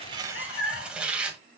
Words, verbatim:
(no speech)